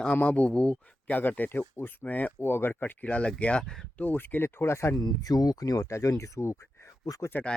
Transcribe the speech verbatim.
आमा बुबू क्या करते थे, उसमें वो अगर कटकीड़ा लग गया तो उसके लिए थोड़ा सा सूख नहीं होता, जो सूख उसको चटाया